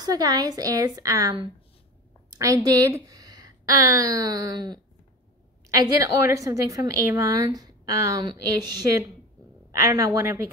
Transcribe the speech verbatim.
So guys, is um I did um I did order something from Avon. Um it should, I don't know when it'll be